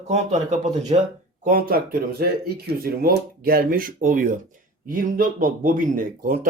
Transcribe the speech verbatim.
kontağını kapatınca kontaktörümüze iki yüz yirmi volt gelmiş oluyor. yirmi dört volt bobinli kontak